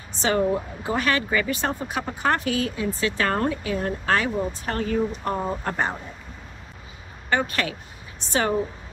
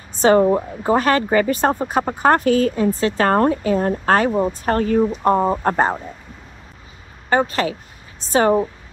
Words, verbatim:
So go ahead, grab yourself a cup of coffee and sit down, and I will tell you all about it. Okay, so